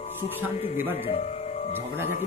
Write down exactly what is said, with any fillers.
সুখ শান্তি দেবার জন্য ঝগড়াঝাটি